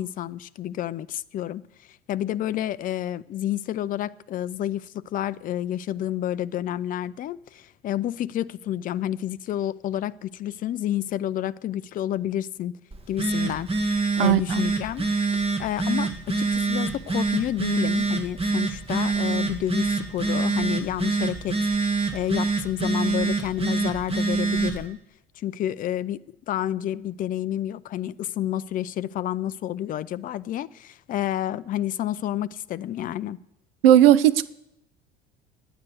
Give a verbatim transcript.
insanmış gibi görmek istiyorum. Ya bir de böyle e, zihinsel olarak e, zayıflıklar e, yaşadığım böyle dönemlerde e, bu fikre tutunacağım. Hani fiziksel ol- olarak güçlüsün, zihinsel olarak da güçlü olabilirsin gibisinden e, Aynen. düşüneceğim. E, ama açıkçası biraz da korkmuyor değilim. Hani sonuçta e, bir dövüş sporu, hani yanlış hareket e, yaptığım zaman böyle kendime zarar da verebilirim. Çünkü e, bir daha önce bir deneyimim yok. Hani ısınma süreçleri falan nasıl oluyor acaba diye. E, hani sana sormak istedim yani. Yo yo hiç